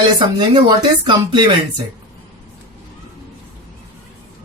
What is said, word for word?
पहले समझेंगे what is complement set.